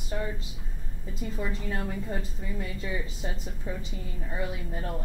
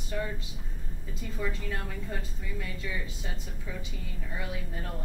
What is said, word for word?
starts the T four genome encodes three major sets of protein, early, middle,